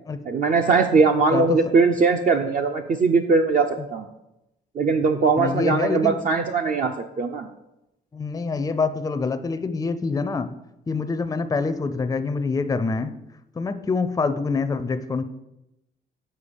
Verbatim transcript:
मैंने साइंस दिया, मान लो मुझे फील्ड चेंज करनी है तो मैं किसी भी फील्ड में जा सकता हूँ, लेकिन तुम कॉमर्स में जाने के बाद साइंस में नहीं आ सकते हो ना। नहीं हाँ, ये बात तो चलो गलत है, लेकिन ये चीज़ है ना कि मुझे जब मैंने पहले ही सोच रखा है कि मुझे ये करना है, तो मैं क्यों फालतू के नए सब्जेक्ट्स पढूं।